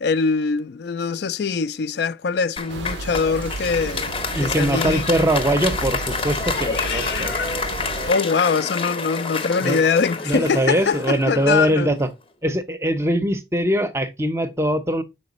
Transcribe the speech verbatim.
El, no sé si, si sabes cuál es, un luchador que, que El que mata al salía. perro aguayo, por supuesto que lo conozco. Oh, wow, eso no, no, no tengo ni ¿No, idea de no lo qué. sabes? Bueno, te voy a No, dar el no. dato. Es, el Rey Misterio aquí mató a otro